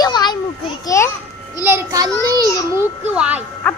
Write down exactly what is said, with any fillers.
வாய் மூக்கு இருக்கே, இல்ல கண்ணு, இது மூக்கு வாய்.